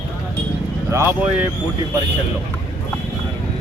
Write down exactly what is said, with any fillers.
రాబోయే పోటీ పరీక్షల్లో